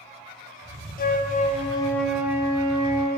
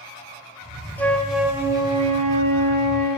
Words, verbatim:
(no speech)